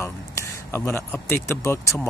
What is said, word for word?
Um, I'm going to update the book tomorrow.